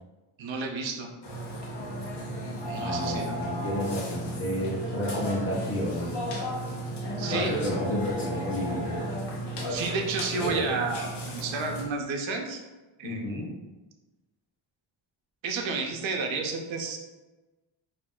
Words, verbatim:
No la he visto. No, esa sí. Eh, recomendación. Sí. Sí, de hecho sí voy a usar algunas de esas. Eh, eso que me dijiste de Darío Zeta es